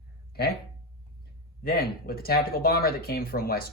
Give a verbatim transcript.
Okay? Then, with the tactical bomber that came from West